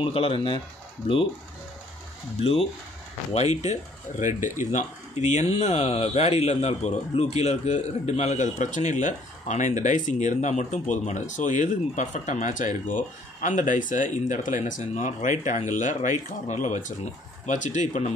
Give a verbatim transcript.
மூணு கலர் என்ன? Blue, blue, white, red. இதுதான். இது என்ன வேரியில் இருந்தாலும் போகிறோம். ப்ளூ கீழே இருக்குது, ரெட்டு மேலே இருக்குது, அது பிரச்சனை இல்லை. ஆனால் இந்த டைஸ் இங்கே இருந்தால் மட்டும் போதுமானது. ஸோ எது பர்ஃபெக்டாக மேட்ச் ஆகிருக்கோ அந்த டைஸை இந்த இடத்துல என்ன செய்யணும்? ரைட் ஆங்கிளில் ரைட் கார்னரில் வச்சிடணும். வச்சுட்டு இப்போ நம்ம